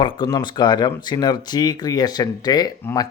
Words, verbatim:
എല്ലാവർക്കും നമസ്കാരം. സിനർജി ക്രിയേഷൻ്റെ